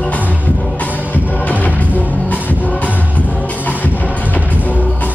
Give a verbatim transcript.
(no speech)